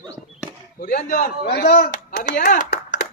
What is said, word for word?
Ryan John, Ryan John, Abi ya.